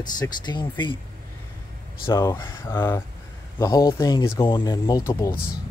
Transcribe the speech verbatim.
It's sixteen feet. So uh, the whole thing is going in multiples